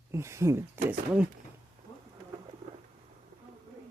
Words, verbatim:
With this one.